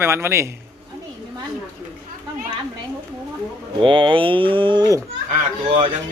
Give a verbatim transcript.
ไม่มันวะนี่อันนี้ไม่มันต้องหวานแรงหุบหมูโอ้ห้าตัวยัง